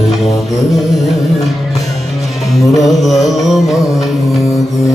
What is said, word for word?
Murat almadı